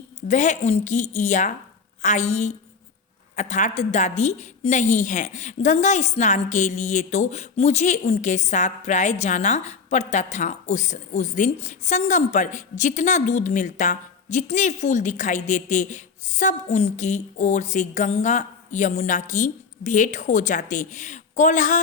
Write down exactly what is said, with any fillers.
वह उनकी या आई अर्थात दादी नहीं है। गंगा स्नान के लिए तो मुझे उनके साथ प्राय जाना पड़ता था। उस उस दिन संगम पर जितना दूध मिलता, जितने फूल दिखाई देते, सब उनकी ओर से गंगा यमुना की भेंट हो जाते। कोल्हा